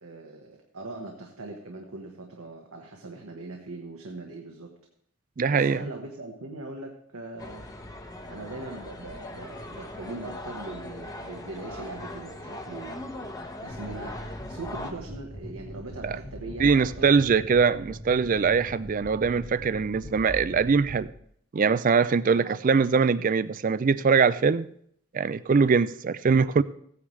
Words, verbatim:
آآ آرائنا بتختلف كمان كل فترة على حسب إحنا بقينا فين ووصلنا لإيه بالضبط. دي بس أنا حقيقة. لو جيت سألتني هاقول لك أنا دايمًا باميل أكتر لل للgeneration الجديدة، ل باحس إن أنا بس ممكن برضه عشان يعني رابطها بحتّة بيّا في أنا أكتر. نوستالجيا كده، نوستالجيا لأي حد، يعني هو دايما فاكر إن الزم... القديم حلو. يعني مثلا عارف أنت، يقول لك آه. أفلام الزمن الجميل، بس لما تيجي تتفرج على الفيلم يعني كله جنس، الفيلم كله